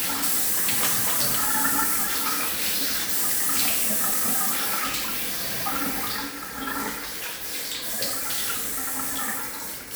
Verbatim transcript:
(no speech)